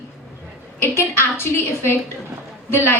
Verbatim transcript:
it can actually affect the life